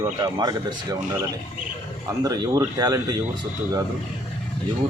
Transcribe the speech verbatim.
ఒక మార్గదర్శిగా ఉండాలని అందరూ ఎవరు టాలెంట్ ఎవరు సొత్తు కాదు ఎవరు